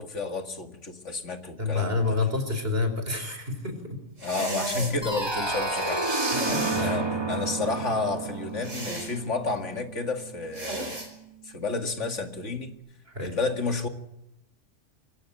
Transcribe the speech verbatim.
وفيها غطس وبتشوف اسماك والكلام ما انا ما ده. غطستش في دهب. اه وعشان كده ما بتقولش انا مش هتعرف. انا الصراحه في اليونان في في مطعم هناك كده في في بلد اسمها سانتوريني. حلو. البلد دي مشهوره